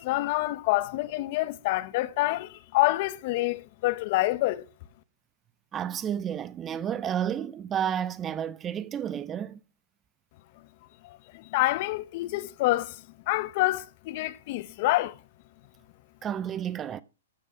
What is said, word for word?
Run on Cosmic Indian Standard Time, always late but reliable. Absolutely, like never early, but never predictable either. Timing teaches trust, and trust creates peace, right? Completely correct.